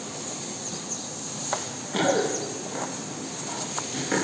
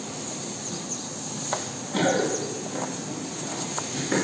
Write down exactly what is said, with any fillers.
(no speech)